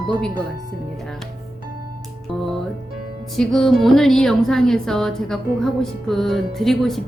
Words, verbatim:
방법인 것 같습니다. 어, 지금 오늘 이 영상에서 제가 꼭 하고 싶은 드리고 싶은